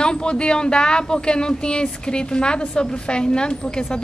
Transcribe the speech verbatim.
Não podiam dar porque não tinha escrito nada sobre o Fernando, porque só